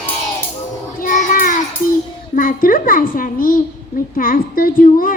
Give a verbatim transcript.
માતૃભાષાની મીઠાશ તો જુઓ.